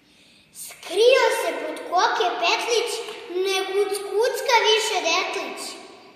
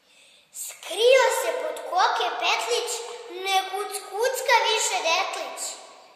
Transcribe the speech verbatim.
Skrio se pod koke Petlić, ne kuckucka više Detlić.